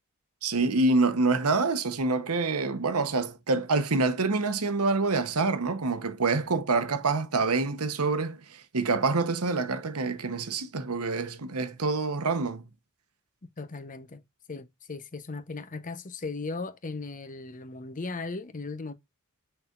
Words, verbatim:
Sí, y no, no es nada de eso, sino que, bueno, o sea, te- al final termina siendo algo de azar, ¿no? Como que puedes comprar capaz hasta veinte sobres y capaz no te sale la carta que, que necesitas porque es, es todo random. Totalmente, sí, sí, sí, es una pena. Acá sucedió en el Mundial, en el último